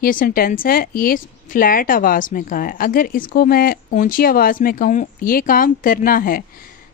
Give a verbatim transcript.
ये सेंटेंस है, ये फ्लैट आवाज़ में कहा है। अगर इसको मैं ऊंची आवाज़ में कहूँ ये काम करना है